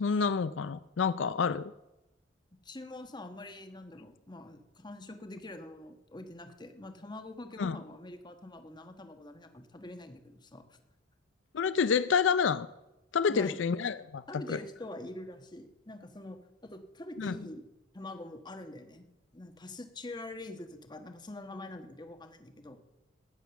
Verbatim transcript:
そんなもんかな。なんかある？うちもさ、あんまりなんだろう、まあ、完食できるようなもの置いてなくて、まあ、卵かけご飯うん。もアメリカは卵、生卵ダメだから食べれないんだけどさ、それって絶対ダメなの？食べいや、てる人いないの？全く。食べてる人はいるらしい。なんかその、あと食べていうん。い卵もあるんだよね。なんかパスチュアリーズとか、なんかそんな名前なんだけど、よくわかんないんだけど、